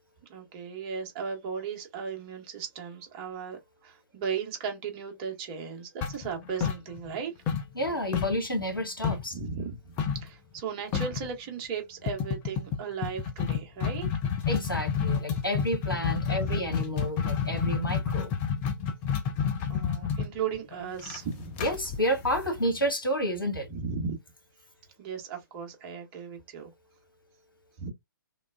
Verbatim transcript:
Okay, yes, our bodies, our immune systems, our brains continue to change. That's a surprising thing, right? Yeah, evolution never stops. So natural selection shapes everything alive today, right? Exactly. Like every plant, every animal, like every microbe. Uh, including us. Yes, we are part of nature's story, isn't it? Yes, of course, I agree with you.